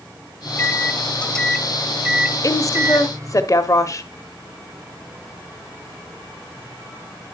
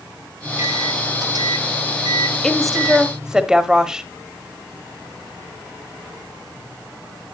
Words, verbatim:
Instanter, said Gavroche.